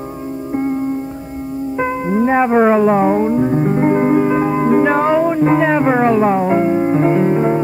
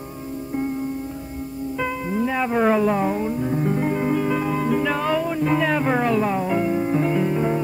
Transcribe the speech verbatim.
Never alone. No, never alone.